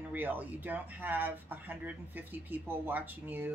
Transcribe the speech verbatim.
real. You don't have one hundred fifty people watching you